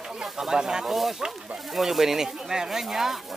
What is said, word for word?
Mau nyobain ini? Merahnya.